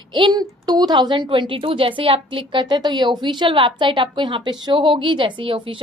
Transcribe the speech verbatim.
इन two thousand twenty two. जैसे ही आप click करते हैं तो ये ऑफिशियल वेबसाइट आपको यहाँ पे शो होगी। जैसे ये ऑफिशियल